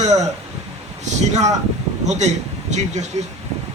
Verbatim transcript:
सिन्हा होते chief justice